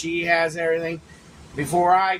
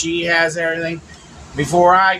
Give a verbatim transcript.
She has everything. Before I